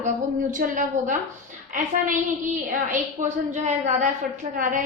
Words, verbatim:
वो mutual love होगा। ऐसा नहीं है कि एक पर्सन जो है ज़्यादा एफर्ट्स लगा रहा है